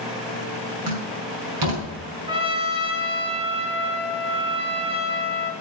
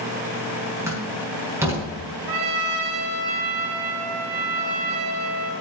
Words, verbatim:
(no speech)